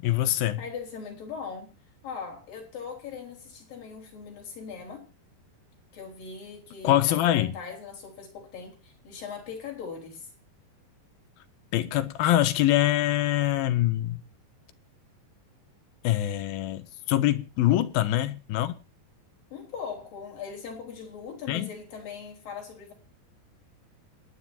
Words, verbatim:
E você? Ai, deve ser muito bom. Ó, eu tô querendo assistir também um filme no cinema, que eu vi que Qual que você tá em vai ir? cartaz, lançou faz pouco tempo. Ele chama Pecadores. Peca... Ah, acho que ele é... é sobre luta, né? Não? Um pouco. Ele tem um pouco de luta, mas Tem? ele também fala sobre